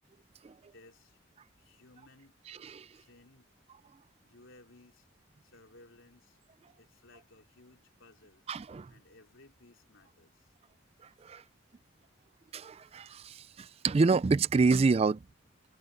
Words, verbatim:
This human seen U A Vs surveillance, it's like a huge puzzle, and every piece matters. You know, it's crazy how